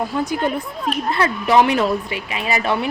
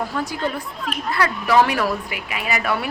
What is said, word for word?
ପହଞ୍ଚି ଗଲୁ ସିଧା ଡମିନୋଜରେ କାହିଁକିନା ଡମିନୋଜ